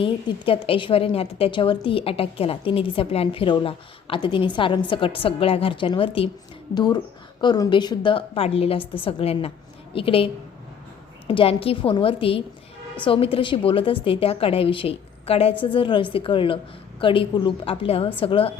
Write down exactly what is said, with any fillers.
तितक्यात ऐश्वर्याने आता त्याच्यावरती अटॅक केला. तिने तिचा प्लॅन फिरवला. आता तिने सारंगसकट सगळ्या घरच्यांवरती धूर करून बेशुद्ध पाडलेलं असतं सगळ्यांना. इकडे जानकी फोनवरती सौमित्रशी बोलत असते त्या कड्याविषयी. कड्याचं जर रहस्य कळलं, कडी कुलूप आपलं सगळं